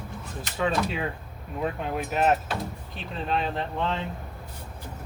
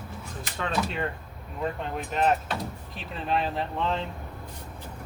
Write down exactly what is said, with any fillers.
So start up here and work my way back, keeping an eye on that line.